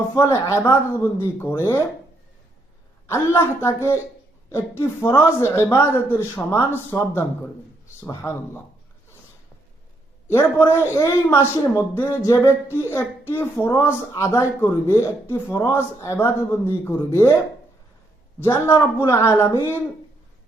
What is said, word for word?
ফলে ইবাদত বন্দি করে আল্লাহ তাকে একটি ফরজ ইবাদতের সমান সওয়াব দান করবেন। সুবহানাল্লাহ। এরপরে এই মাসের মধ্যে যে ব্যক্তি একটি ফরজ আদায় করবে, একটি ফরজ ইবাদত বন্দি করবে, যে আল্লাহ রাব্বুল আলামিন